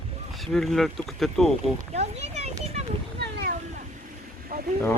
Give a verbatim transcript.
십일 일 날 또 그때 또 오고. 여기도 심해 못 살래 엄마. 어.